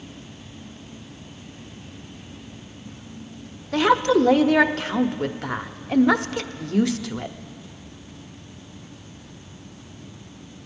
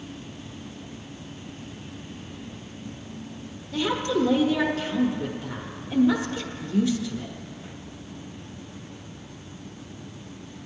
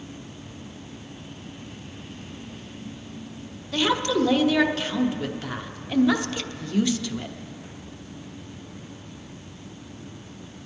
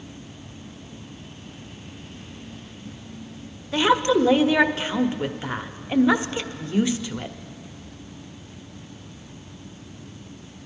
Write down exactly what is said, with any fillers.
They have to lay their account with that and must get used to it.